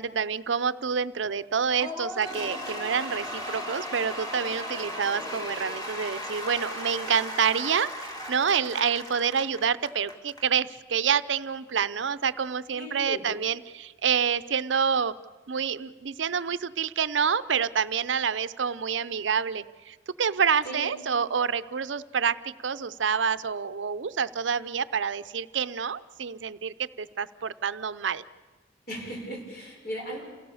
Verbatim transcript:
También como tú dentro de todo esto, o sea, que que no eran recíprocos, pero tú también utilizabas como herramientas de decir: "Bueno, me encantaría, ¿no?, el el poder ayudarte, pero ¿qué crees? Que ya tengo un plan", ¿no? O sea, como siempre Sí. también, eh, siendo muy diciendo muy sutil que no, pero también a la vez como muy amigable. ¿Tú qué frases Sí. o o recursos prácticos usabas o o usas todavía para decir que no, sin sentir que te estás portando mal? Mira, algo